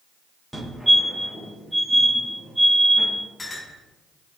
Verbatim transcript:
(no speech)